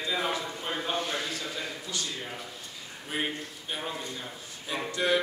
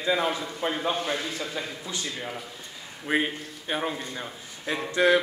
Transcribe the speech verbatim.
Tõenäoliselt paljud ahvajad lihtsalt läksid bussi peale või jah, rongid näevad. Et